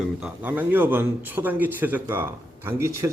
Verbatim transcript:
남양유업은 초단기 최저가, 단기 최저